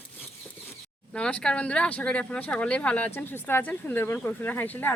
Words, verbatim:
নমস্কার বন্ধুরা, আশা করি আপনারা সকলেই ভালো আছেন, সুস্থ আছেন। সুন্দরবন কৌশলে হাইশলে